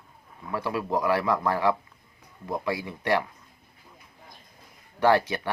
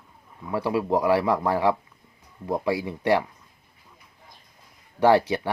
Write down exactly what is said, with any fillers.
ไม่ต้องไปบวกอะไรมากมายนะครับบวกไปอีกหนึ่งแต้มได้เจ็ดนะ